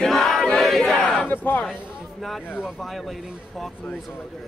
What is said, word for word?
Cannot lay down. In the park. If not, you are violating park rules and regulations.